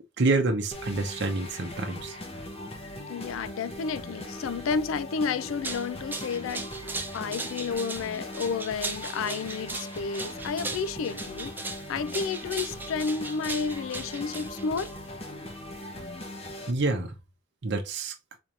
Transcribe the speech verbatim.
clear the misunderstanding sometimes. Yeah, definitely. Sometimes I think I should learn to say that I feel overwhelmed, overwhelmed, I need space, I appreciate you. I think it will strengthen my relationships more. Yeah, that's